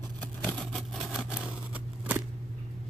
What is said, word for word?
(no speech)